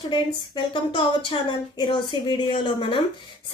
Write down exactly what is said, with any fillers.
Students, welcome to our channel. Ee roju video lo manam